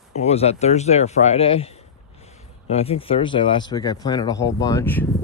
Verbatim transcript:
what was that, Thursday or Friday? No, I think Thursday last week I planted a whole bunch.